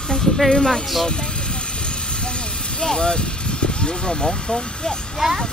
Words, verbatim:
Thank you very much. From, yeah. You're from Hong Kong? Yeah. yeah.